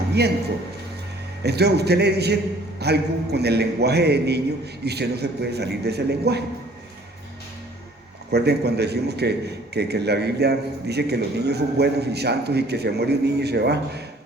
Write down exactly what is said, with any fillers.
pensamiento. Entonces usted le dice algo con el lenguaje de niño y usted no se puede salir de ese lenguaje. Recuerden cuando decimos que, que, que la Biblia dice que los niños son buenos y santos y que se muere un niño y se va.